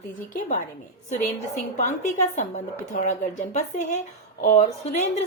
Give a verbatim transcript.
जी के बारे में। सुरेंद्र सिंह पांगती का संबंध पिथौरागढ़ जनपद से है और सुरेंद्र